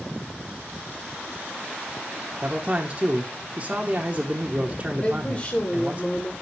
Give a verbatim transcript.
Several times, too, he saw the eyes of the Negroes turned upon him, and once